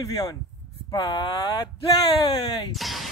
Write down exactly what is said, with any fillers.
Spaghetti!